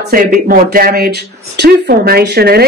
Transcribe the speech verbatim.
say a bit more damage to formation, and